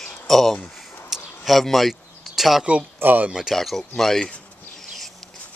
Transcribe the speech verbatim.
um, have my taco, uh, my taco, my